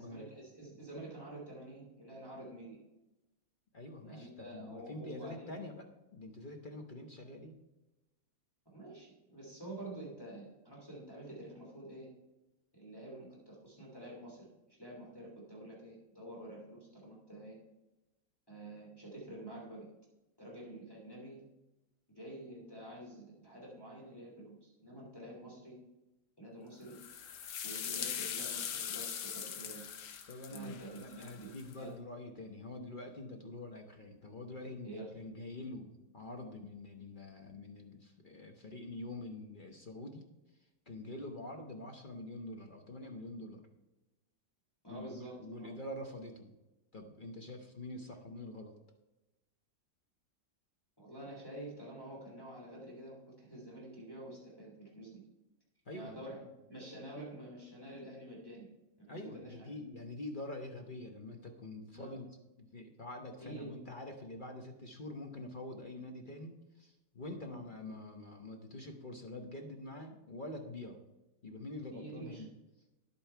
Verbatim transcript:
الزمالك الز- الزمالك كان عارض ثمانين، الاهلي عارض مية. ايوه ماشي، يعني طب ده ما هو في او امتيازات اسبوعين. التانية بقى، الامتيازات التانية ما اتكلمتش عليها دي. ماشي، بس هو برضو انت، انا اقصد انت عملت تاريخ. المفروض ايه اللاعب الم... انت خصوصا انت لاعب مصري مش لاعب محترف، كنت اقول لك ايه دور ورا الفلوس طالما انت ايه، آه مش هتفرق معاك بقى. انت راجل اجنبي جاي، انت عايز لهدف معين اللي هي الفلوس، انما انت لاعب مصري في نادي مصري، والجماهير شايفاك مثلا دلوقتي في البلد، طب ان انا انت هد- هديك برضو ن- رأي تاني. هو دلوقتي انت تقول هو لعيب خاين، طب هو دلوقتي ان هي كان جاي له عرض من ال من الف- فريق نيوم السعودي، كان جاي له بعرض ب عشرة مليون دولار او ثمانية مليون دولار، اه و- بالظبط اه. والإدارة رفضته. طب انت شايف مين الصح ومين الغلط؟ والله انا شايف طالما هو كان ناوي على غدر كده، المفروض كان الزمالك يبيعه ويستفاد بالفلوس دي. يعني ايوه يعتبر احنا مشيناه، اقول لك مشيناه للاهلي مجاني، ما ايوه، يعني استفدناش حاجه. دي يعني دي إدارة ايه غبية، لما انت تكون اه فاضل في في عقدك سنة، هي وانت عارف اللي بعد ست شهور ممكن افوض اي نادي تاني، وانت ما ما ما ما ما اديتوش الفرصة لا تجدد معاه ولا تبيعه، يبقى مين اللي هي دي غلطان هنا؟ مش